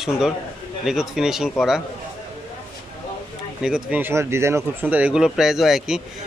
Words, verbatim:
সুন্দর নিখুঁত ফিনিশিং করা, নিখুঁত ফিনিশিং এর ডিজাইনও খুব সুন্দর। এগুলোর প্রাইসও একই